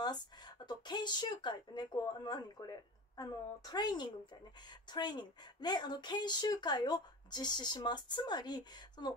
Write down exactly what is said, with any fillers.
ます。あと研修会でね、こうあの何これあのトレーニングみたいなね、トレーニングね、あの研修会を実施します。つまりその